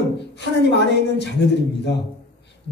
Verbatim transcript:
하나님 안에 있는 자녀들입니다.